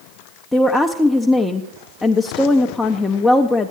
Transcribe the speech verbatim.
They were asking his name and bestowing upon him well-bred